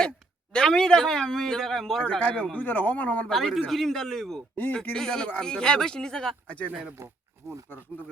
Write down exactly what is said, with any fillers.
আমি দেখাই আমি দেখাই বড়টা খাইবে দুইজন সমান সমান আমি একটু ক্রিম ডাল লইবো ই ক্রিম ডাল আমি বেশি নিছে আচ্ছা নাই না হুন কর সুন্দর